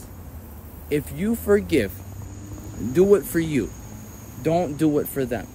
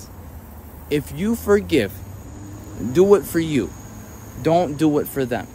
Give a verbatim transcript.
If you forgive, do it for you. Don't do it for them.